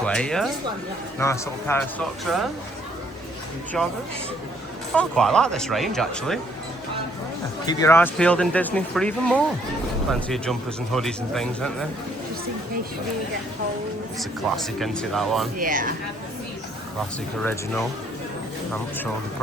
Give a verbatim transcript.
Suede. Nice little pair of socks there. Some joggers. Oh, I quite like this range actually. Yeah. Keep your eyes peeled in Disney for even more. Plenty of jumpers and hoodies and things, aren't there? Just in case you do get cold. It's a classic, isn't it, that one? Yeah. Classic original. I'm not sure.